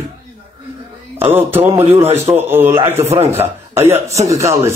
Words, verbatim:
adoo toban milyan haysto oo lacagta franka ayaa sanka ka hadlaysa